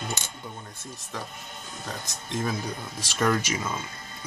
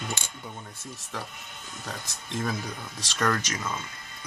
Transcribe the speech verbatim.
But when I see stuff that's even discouraging on